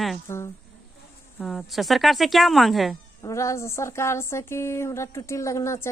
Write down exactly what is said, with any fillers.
हाँ। अच्छा, सरकार से क्या मांग है? हमरा सरकार से कि हमरा टूटी लगना चाहिए।